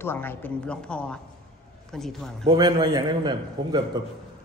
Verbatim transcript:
ถ่วงให้เป็นหลวงพ่อเพิ่นสิถ่วงบ่แม่นว่าอย่างนั้นแม่ผมกับแบบ